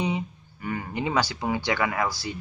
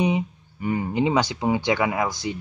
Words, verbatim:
Hmm, ini masih pengecekan L C D.